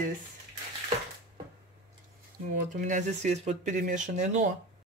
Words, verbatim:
Вот, у меня здесь есть вот перемешанное, но